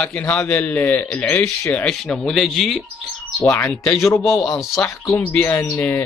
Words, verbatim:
لكن هذا العش عش نموذجي وعن تجربة، وأنصحكم بأن